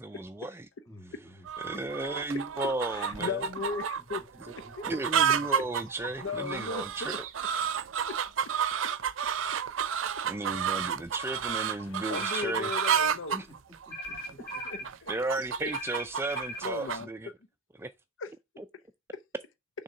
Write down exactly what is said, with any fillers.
It was white. Yeah, you old, man. You old, Trey. The nigga on trip. And then we gonna get the trip and then this dude Trey. They already hate your Southern talks, nigga.